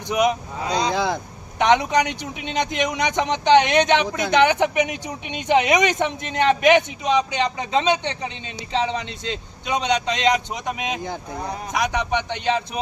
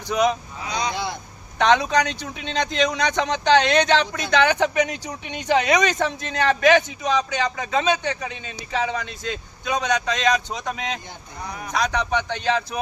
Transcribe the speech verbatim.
તાલુકાની ચૂંટણી નથી એવું ના સમજતા, એ જ આપણી ધારાસભ્યની ચૂંટણી છે એવી સમજીને આ બે સીટો આપણે આપણે ગમે તે કરીને નીકાળવાની છે. ચલો બધા તૈયાર છો? તમે સાથ આપવા તૈયાર છો?